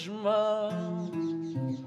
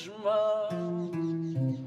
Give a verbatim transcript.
Chemin